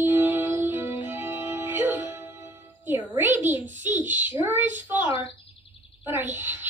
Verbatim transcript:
Whew. The Arabian Sea sure is far, but I